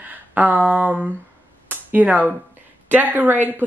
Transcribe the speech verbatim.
um, you know, decorate, put